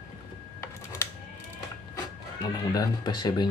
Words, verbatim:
Mudah-mudahan P C B